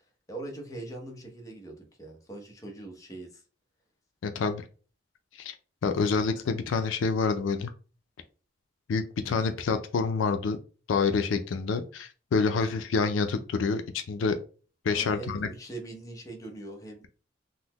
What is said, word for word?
Ya oraya çok heyecanlı bir şekilde gidiyorduk ya. Sonuçta çocuğuz, şeyiz. E tabii. Ya özellikle bir tane şey vardı böyle. Büyük bir tane platform vardı daire şeklinde. Böyle hafif yan yatık duruyor. İçinde beşer Aynen, hem tane. içine bindiğin şey dönüyor hem